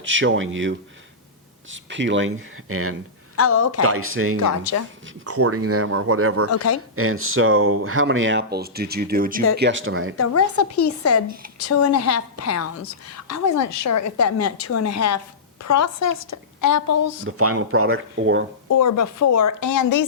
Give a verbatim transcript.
showing you peeling and oh, okay. dicing gotcha. and quarting them or whatever. Okay. And so how many apples did you do? Did you the, guesstimate? The recipe said two and a half pounds. I wasn't sure if that meant two and a half processed apples. The final product or? Or before. And these